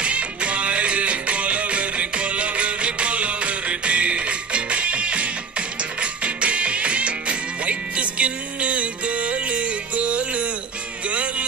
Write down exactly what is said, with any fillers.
White skin girl, girl, girl.